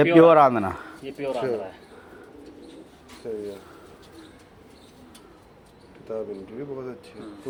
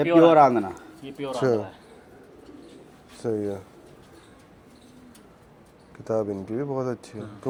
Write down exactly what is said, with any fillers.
ये प्योर आंध्रा, ये प्योर आंध्रा है। सही है, किताब इनकी भी बहुत अच्छी है।